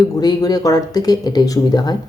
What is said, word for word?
ঘুরে ঘুরে করার থেকে এটাই সুবিধা হয়।